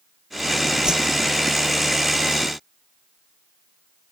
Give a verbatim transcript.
(no speech)